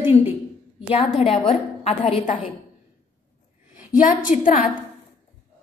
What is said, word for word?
दिंडी या धड्यावर आधारित आहे. या चित्रात